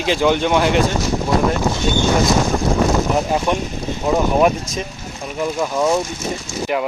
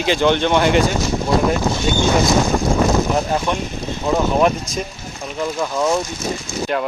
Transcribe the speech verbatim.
এদিকে জল জমা হয়ে গেছে গোটাটাই দেখতেই পাচ্ছেন। আর এখন বড় হাওয়া দিচ্ছে, হালকা হালকা হাওয়াও দিচ্ছে।